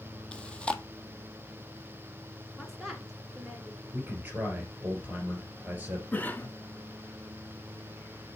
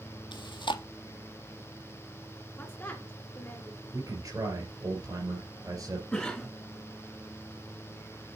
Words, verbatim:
What's that? Demanded. We can try, old-timer, I said.